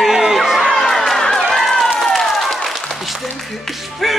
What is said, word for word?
Ich denke, ich fühle.